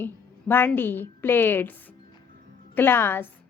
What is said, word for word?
भांडी, plates, glass,